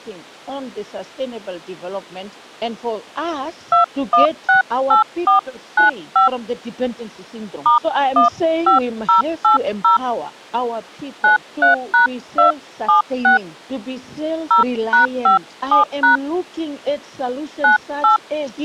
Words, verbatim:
working on the sustainable development and for us to get our people free from the dependency syndrome. So I am saying we have to empower our people to be self-sustaining, to be self-reliant. I am looking at solutions such as